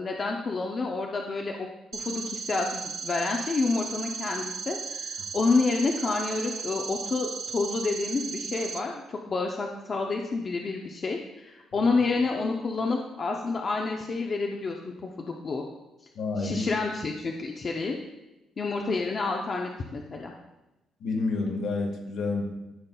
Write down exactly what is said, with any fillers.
Neden kullanılıyor? Orada, böyle, o pufuduk hissiyatı hi veren şey yumurtanın kendisi. Onun yerine karnıyarık, ııı, otu tozu dediğimiz bir şey var. Çok bağışıklık sağladığı için bire bir bir şey. Onun yerine onu kullanıp aslında aynı şeyi verebiliyorsun, pufudukluğu. A, Şişiren bir şey çünkü içeriği. Yumurta yerine alternatif mesela. Bilmiyordum, gayet güzel.